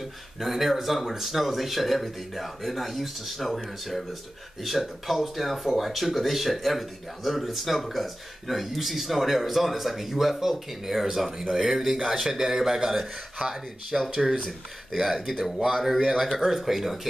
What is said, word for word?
You know, in Arizona, when it snows, they shut everything down. They're not used to snow here in Sierra Vista. They shut the post down. For Huachuca, they shut everything down. Little bit of snow because, you know, you see snow in Arizona, it's like a U F O came to Arizona. You know, everything got shut down. Everybody got to hide in shelters and they got to get their water. Yeah, like an earthquake, you know.